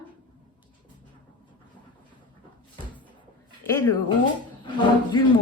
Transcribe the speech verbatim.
Et le haut du mot.